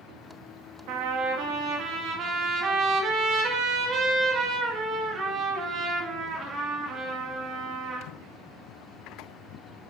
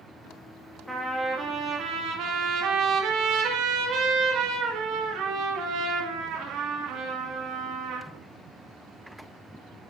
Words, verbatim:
(no speech)